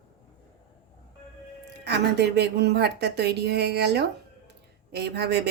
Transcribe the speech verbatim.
আমাদের বেগুন ভর্তা তৈরি হয়ে গেল। এইভাবে